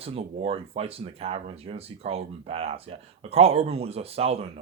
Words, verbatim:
in the war, he fights in the caverns. You're gonna see Karl Urban badass. Yeah, but Karl Urban was a Southerner.